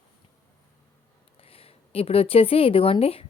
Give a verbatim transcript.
ఇప్పుడు వచ్చేసి ఇదిగోండి